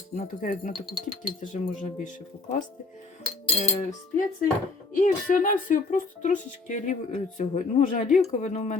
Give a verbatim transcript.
на таку, на таку кількість вже можна більше покласти е, спеції. І все-на-все, просто трошечки олів, цього. Може олівкове, але в мене